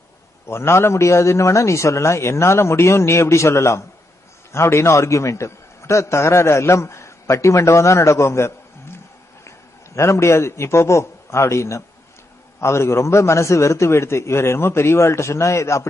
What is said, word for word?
உன்னால முடியாதுன்னு வேணா நீ சொல்லலாம், என்னால முடியும் நீ எப்படி சொல்லலாம் அப்படின்னு ஆர்குமெண்ட். தகராறு எல்லாம் பட்டி மண்டபம் தான் நடக்குங்க. என்னால முடியாது நீ போ அப்படின்னு அவருக்கு ரொம்ப மனசு வெறுத்து வெடுத்து. இவர் என்னமோ பெரியவாள்கிட்ட சொன்னா அப்படி